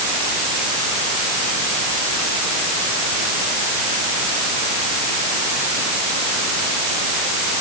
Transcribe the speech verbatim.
(no speech)